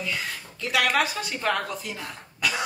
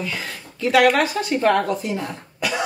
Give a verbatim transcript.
Quita grasas y para cocinar.